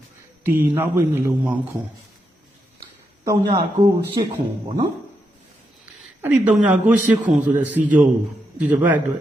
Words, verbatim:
တီနောက်ပိတ်နှလုံးပေါင်းခွန်တောင်ညာကိုရှစ်ခွန်ပေါ့နော်အဲ့ဒီတောင်ညာကိုရှစ်ခွန်ဆိုတဲ့စီးကြောဒီတစ်ပတ်အတွက်